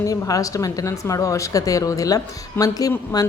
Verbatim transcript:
ನೀವು ಭಾಳಷ್ಟು ಮೇಂಟೆನೆನ್ಸ್ ಮಾಡೋ ಅವಶ್ಯಕತೆ ಇರುವುದಿಲ್ಲ. Monthly month